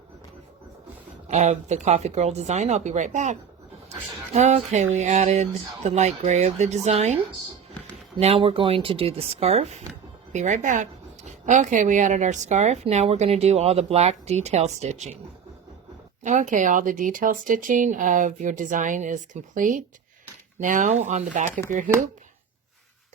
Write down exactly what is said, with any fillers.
of the Coffee Girl design. I'll be right back. Okay, we added the light gray of the design. Now we're going to do the scarf. Be right back. Okay, we added our scarf. Now we're going to do all the black detail stitching. Okay, all the detail stitching of your design is complete. Now on the back of your hoop,